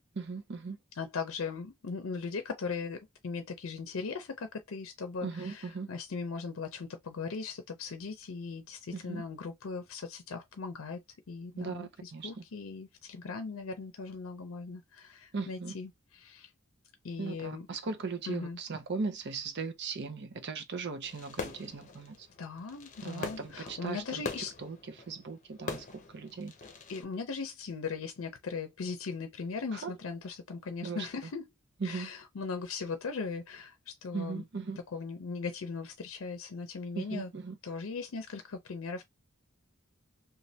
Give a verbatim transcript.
Мгм, мгм. А также, м, н людей, которые имеют такие же интересы, как и ты, чтобы, Мгм, мгм, а, с ними можно было о чём-то поговорить, что-то обсудить. И мгм. действительно, группы в соцсетях помогают. И да, Да, в конечно. "Фейсбуке", и в "Телеграме", наверно, тоже много можно Мгм. найти. Ну И, да. А сколько людей вот мгм. знакомятся и создают семьи? Это же тоже очень много людей знакомятся. Да, да. Ага, там У меня почитаешь даже там в из "Тиктоке", в "Фейсбуке", да, сколько людей. И у меня даже из "Тиндера" есть некоторые позитивные примеры, Ха! несмотря на то, что там, Да конечно, вы что? Мгм. много всего тоже, что Мгм, мгм. такого не негативного встречается. Но тем не Мгм, менее, мгм. тоже есть несколько примеров.